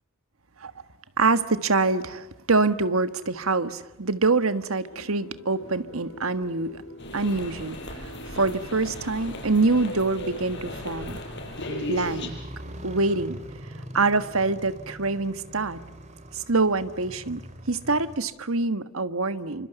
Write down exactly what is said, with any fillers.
As the child turned towards the house, the door inside creaked open in unu- unusual. For the first time, a new door began to form. Blank, waiting. Ara felt the craving start, slow and patient. He started to scream a warning.